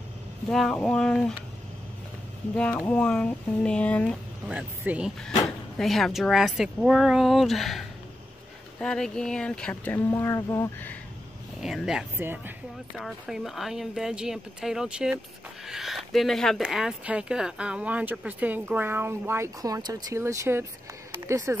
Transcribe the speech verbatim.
that one, that one, and then let's see, they have Jurassic World, that again, Captain Marvel, and that's it. Corn, sour cream, onion, veggie, and potato chips. Then they have the Azteca um, one hundred percent ground white corn tortilla chips. This is